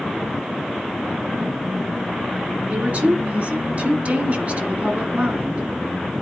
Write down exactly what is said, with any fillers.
They were too easy, too dangerous to the public mind.